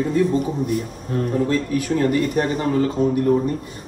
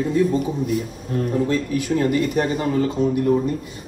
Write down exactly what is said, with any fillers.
ਦੀ book ਹੁੰਦੀ ਆ, ਤੁਹਾਨੂੰ ਕੋਈ ਇਸ਼ੂ ਨਹੀਂ ਆਉਂਦੀ। ਇੱਥੇ ਆ ਕੇ ਤੁਹਾਨੂੰ ਲਿਖਾਉਣ ਦੀ ਲੋੜ ਨਹੀਂ,